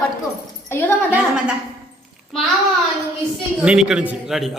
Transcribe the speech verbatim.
పట్టుకో. అయ్యోదా మళ్ళా మళ్ళా మామ నువ్వు మిస్సింగ్. నేను ఇక్కడ నుంచి రెడీ.